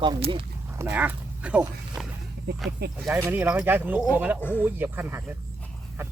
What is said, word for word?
กล้องนี้ไหนอ่ะย้ายมานี่เราก็ย้ายถุงนกตัวมาแล้วโอ้โหเหยียบคันหักเลย